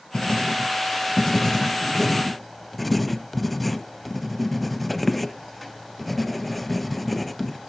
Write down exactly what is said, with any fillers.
(no speech)